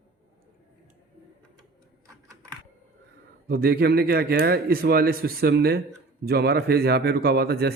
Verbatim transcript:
तो देखिए हमने क्या किया है, इस वाले स्विच से हमने जो हमारा फेज यहाँ पे रुका हुआ था, जैसे